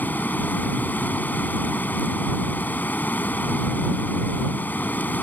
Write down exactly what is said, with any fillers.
(no speech)